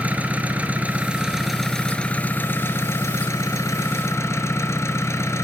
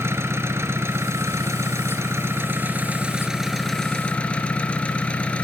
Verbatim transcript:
(no speech)